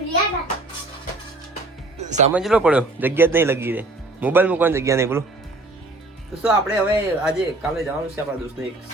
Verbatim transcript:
સામાન ચલો પડ્યો, જગ્યા જ નહીં લગી રે, મોબાઈલ મૂકવાની જગ્યા નહીં બોલો. તો આપણે હવે આજે કાલે જવાનું છે આપણા દોસ્તને એક